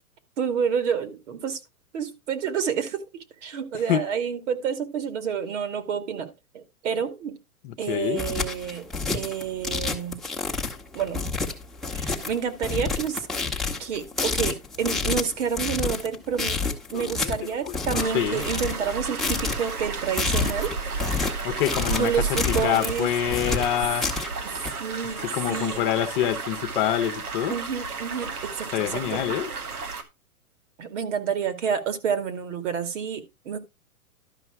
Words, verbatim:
Pues bueno, yo, pues, pues, pues yo no sé. O sea, ahí en cuanto a eso, pues yo no sé, no, no puedo opinar. Pero, Ok. eh, eh, bueno, me encantaría que nos, que, o que en- nos quedáramos en un hotel, pero me, me gustaría también que Sí. intentáramos el típico hotel tradicional Ok, como en una con los casotica futones. afuera, Sí, sí, como con fuera de sí. las ciudades principales y todo. Ujú, ujú, exacto, Estaría exacto. genial, ¿eh? Me encantaría que hospedarme en un lugar así.